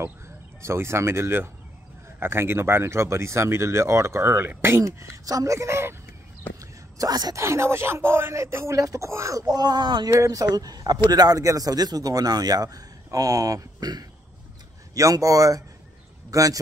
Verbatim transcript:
So he sent me the little, I can't get nobody in trouble, but he sent me the little article early. Ping! So I'm looking at it. So I said, dang, that was young boy and that dude left the car. Whoa, you heard me? So I put it all together. So this was going on, y'all. Um, young boy, gun